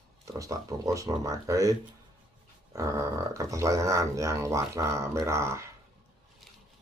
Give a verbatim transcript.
Terus tak bungkus memakai uh, kertas layangan yang warna merah.